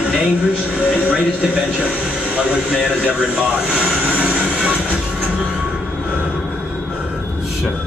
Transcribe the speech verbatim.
dangerous and greatest adventure on which man has ever embarked. Shit.